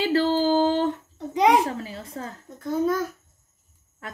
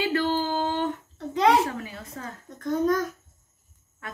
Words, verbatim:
Edu. Okay. Isa man yung usa. Nagkana.